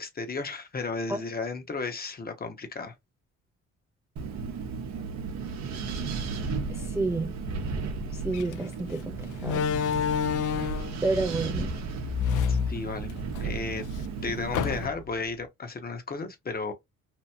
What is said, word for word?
exterior, pero desde adentro es lo complicado. Sí, sí, es bastante complicado. Pero bueno. Sí, vale. Eh, te tengo que dejar, voy a ir a hacer unas cosas, pero